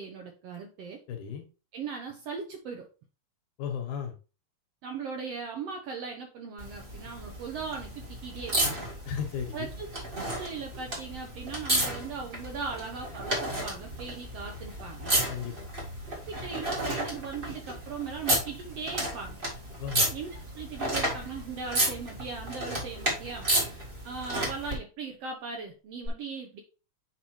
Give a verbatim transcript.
என்னோட கருத்து. சரி. என்னான்னா சலிச்சு போயிடும். ஓஹோ! ஆ. நம்மளுடைய அம்மாக்கள்லாம் என்ன பண்ணுவாங்க அப்டின்னா, அவங்க பொழுதானைக்கு திட்டிட்டே இருப்பாங்க. சரி. சூழ்நிலையில பார்த்தீங்க அப்டின்னா, நம்மள வந்து அவங்க தான் அழகா வளர்த்துருப்பாங்க. பேணி காத்திருப்பாங்க. கண்டிப்பா. குறிப்பிட்ட இளம் வயது வந்ததுக்கு அப்புறமேலாம் நம்ம திட்டிக்கிட்டே இருப்பாங்க. ஓஹோ! என்ன சொல்லி திட்டிட்டே இருப்பாங்க, இந்த வேல செய்ய மாட்டியா? அந்த வேல செய்ய மாட்டியா? ஆ அவலாம் எப்டி இருக்கா பாரு! நீ மட்டும் ஏன் இப்டி?